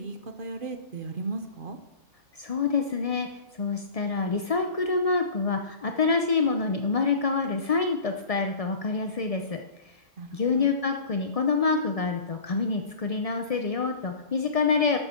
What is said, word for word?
言い方や例ってありますか？そうですね。そうしたら、リサイクルマークは新しいものに生まれ変わるサインと伝えると分かりやすいです。なるほど。牛乳パックにこのマークがあると紙に作り直せるよと身近な例を